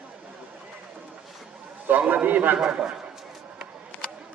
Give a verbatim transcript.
สองนาทีผ่านไป